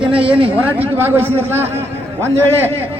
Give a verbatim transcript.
ಏನು ಹೋರಾಟಕ್ಕೆ ಭಾಗವಹಿಸಿದ್ರಲ್ಲ, ಒಂದ್ ವೇಳೆ